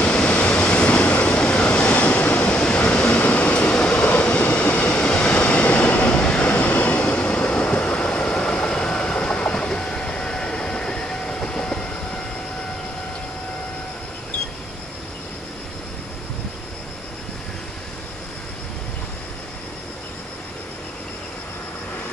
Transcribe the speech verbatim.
(no speech)